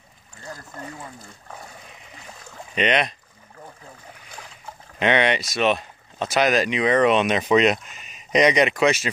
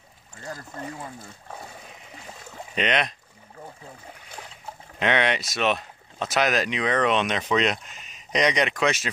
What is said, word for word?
I got it for you on the... Yeah? On the GoPro. Alright, so I'll tie that new arrow on there for you. Hey, I got a question